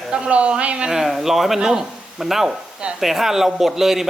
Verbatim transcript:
ต้องรอให้มันรอให้มันนุ่มมันเน่าแต่ถ้าเราบดเลยนี่